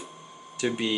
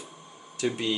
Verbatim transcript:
to be